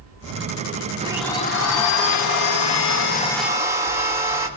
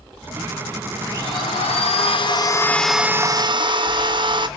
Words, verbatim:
(no speech)